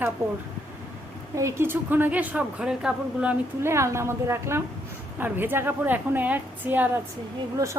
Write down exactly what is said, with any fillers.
কাপড়। এই কিছুক্ষণ আগে সব ঘরের কাপড়গুলো আমি তুলে আলনার মধ্যে রাখলাম, আর ভেজা কাপড় এখন এক চেয়ার আছে, এগুলো সব